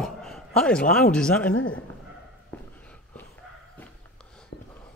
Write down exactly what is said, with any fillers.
That is loud, is that, isn't it?